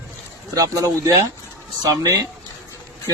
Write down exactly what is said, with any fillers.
तर आपल्याला उद्या सामने